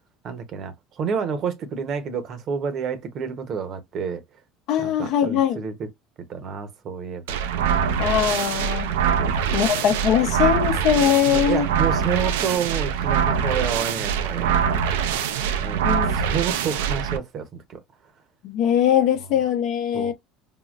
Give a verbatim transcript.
なんだっけな、骨は残してくれないけど、火葬場で焼いてくれることが分かって、ああ、なんか、うん、はいはい。連れてってたな、そういえば。ああ、やっぱり楽しいですよいや、ね。もう相当もう、うちの母親はね、もうね、もううん。相当感謝してたよ、その時は。ねえ、ですよそう。ね。